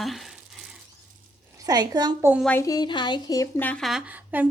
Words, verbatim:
ใส่เครื่องปรุงไว้ที่ท้ายคลิปนะคะ